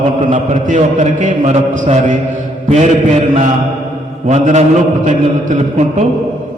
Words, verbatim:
ఉంటున్న ప్రతి ఒక్కరికి మరొకసారి పేరు పేరున వందనములు కృతజ్ఞతలు తెలుపుకుంటూ